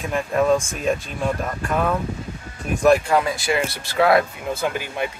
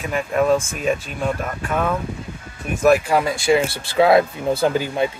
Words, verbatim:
connect L L C at gmail dot com. Please like, comment, share, and subscribe if you know somebody who might be